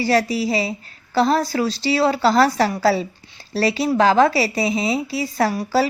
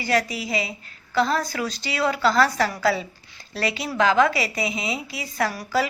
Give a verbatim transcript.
जाती है, कहाँ सृष्टि और कहाँ संकल्प। लेकिन बाबा कहते हैं कि संकल्प